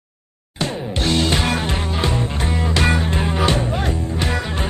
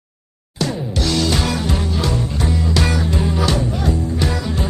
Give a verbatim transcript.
(no speech)